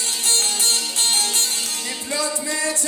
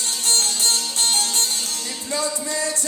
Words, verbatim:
נפלוט